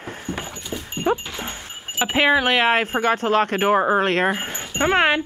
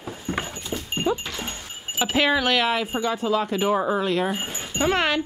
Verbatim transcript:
Oops. Apparently I forgot to lock a door earlier. Come on.